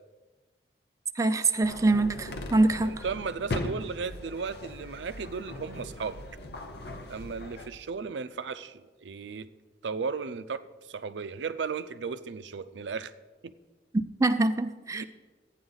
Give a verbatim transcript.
صحيح صحيح كلامك، عندك حق. بتوع المدرسة دول لغاية دلوقتي اللي معاكي دول هم أصحابك، أما اللي في الشغل ما ينفعش يطوروا النطاق الصحوبية، غير بقى لو أنت اتجوزتي من الشغل من الآخر.